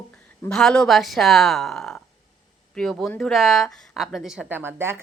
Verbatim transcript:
ভালোবাসা। প্রিয় বন্ধুরা, আপনাদের সাথে আমার দেখা